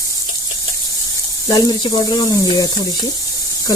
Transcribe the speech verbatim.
लाल मिरची पावडर घालून घेऊया थोडीशी.